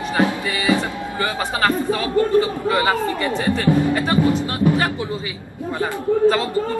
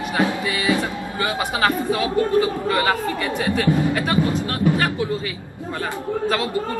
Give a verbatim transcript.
cette couleur, parce qu'en Afrique, nous avons beaucoup de couleurs. L'Afrique est, est, est un continent très coloré. Voilà. Nous avons beaucoup